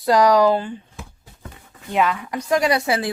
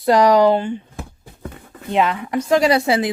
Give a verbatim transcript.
So, yeah, I'm still going to send these